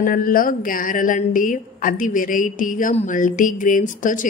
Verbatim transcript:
ఛానల్లో గారెలండి, అది వెరైటీగా మల్టీ గ్రెయిన్స్ తో